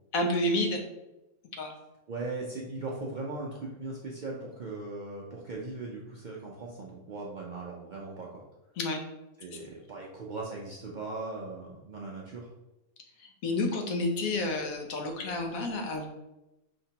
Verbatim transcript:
Un peu humide ou pas? Ouais, c'est il leur faut vraiment un truc bien spécial pour que pour qu'elles vivent et du coup, c'est vrai qu'en France, ça en trouve ouais, ouais, mais alors vraiment pas, quoi. Ouais. C'est pareil, cobra, ça existe pas, heu, dans la nature. Mais nous, quand on était, heu, dans l'Oklahoma là, av